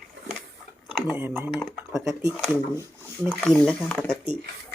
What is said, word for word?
เนี่ยเห็นไหมเนี่ยปกติกินไม่กินแล้วค่ะปกติ